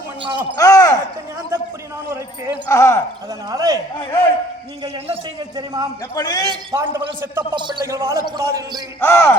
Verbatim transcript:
அந்த குறி நான் உரைப்பேன். அதனாலே நீங்கள் என்ன செய்ய தெரியுமா? எப்படி பாண்டவர்கள் செத்தப்ப பிள்ளைகள் வாழக்கூடாது என்று